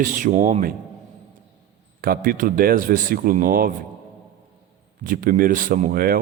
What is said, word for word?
Este homem, capítulo dez, versículo nove de primeiro Samuel,